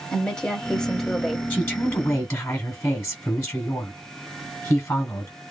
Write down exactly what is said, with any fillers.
and Mitya hastened to obey. She turned away to hide her face from Mister York. He followed,